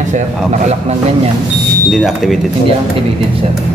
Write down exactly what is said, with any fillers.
Sir, oh, nakalak ng ganyan. Hindi na activated. Hindi activated, sir.